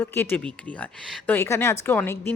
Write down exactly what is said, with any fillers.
কেটে বিক্রি হয়। তো এখানে আজকে অনেক দিন